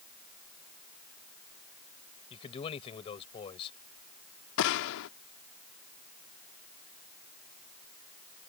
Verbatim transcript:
You could do anything with those boys.